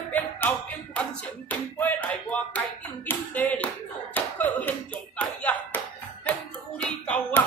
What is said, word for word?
边到边关前边回来，我该定紧地领主即可现状台啊，现主你教啊。